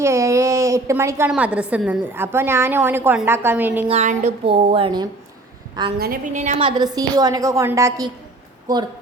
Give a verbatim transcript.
ഏഴ് എട്ട് മണിക്കാണ് മദ്രസ നിന്നത്. അപ്പോൾ ഞാൻ ഓനെ കൊണ്ടാക്കാൻ വേണ്ടി ഇങ്ങാണ്ട് പോവാണ്. അങ്ങനെ പിന്നെ ഞാൻ മദ്രസയിൽ ഓനൊക്കെ കൊണ്ടാക്കി കൊടു